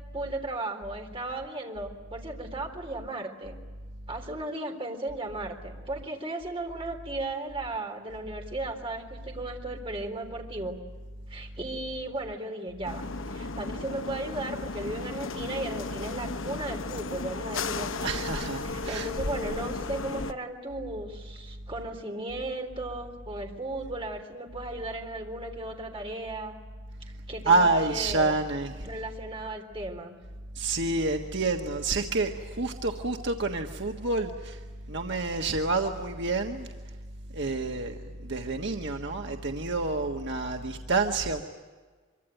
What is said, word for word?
Full de trabajo. Estaba viendo, por cierto, estaba por llamarte. Hace unos días pensé en llamarte, porque estoy haciendo algunas actividades de la, de la universidad, sabes que estoy con esto del periodismo deportivo. Y bueno, yo dije, ya va. Patricio me puede ayudar porque él vive en Argentina y Argentina es la cuna del fútbol, vamos a decirlo así. Entonces, bueno, no sé cómo estarán tus conocimientos con el fútbol, a ver si me puedes ayudar en alguna que otra tarea que Ay, Jane. relacionado al tema. Sí, entiendo. Si es que justo, justo con el fútbol no me he llevado muy bien eh, desde niño, ¿no? He tenido una distancia